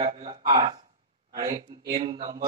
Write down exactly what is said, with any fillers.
आपल्याला आठ आणि एन नंबर